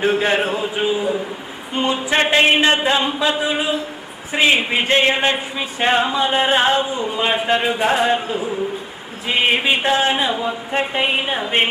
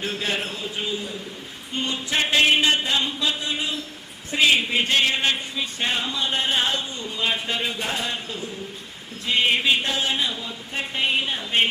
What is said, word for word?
రోజు ముచ్చటైన దంపతులు శ్రీ విజయలక్ష్మి శ్యామలరావు మాస్టరు గారు జీవితాన ఒక్కటైన